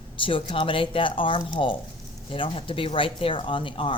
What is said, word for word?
to accommodate that armhole. They don't have to be right there on the arm.